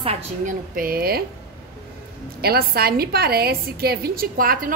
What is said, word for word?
passadinha no pé. Ela sai, me parece que é vinte e quatro reais e